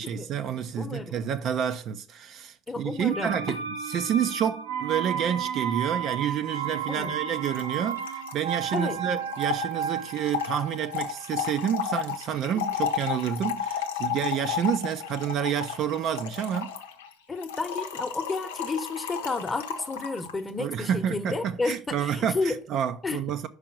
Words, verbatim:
Evet, şeyse onu siz de umarım. tezden tadarsınız. E, Ee, Şeyi merak Umarım. ettim. Sesiniz çok böyle genç geliyor. Yani yüzünüzde falan Evet, öyle görünüyor. Ben evet. yaşınızı yaşınızı e, tahmin etmek isteseydim san- sanırım çok yanılırdım. Ya- Yaşınız ne? Kadınlara yaş sorulmazmış ama. Evet, ben yet- o gerçi geçmişte kaldı. Artık soruyoruz böyle net bir şekilde. Tamam. Şey, Tamam. Bundan sonra